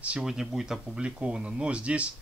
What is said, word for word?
сегодня будет опубликовано. Но здесь